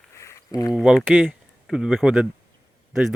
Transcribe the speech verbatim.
у валки. Тут виходить десь